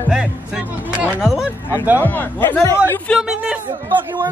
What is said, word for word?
Hey, so you want another one? I'm down. What, another one? You filming this? You fucking want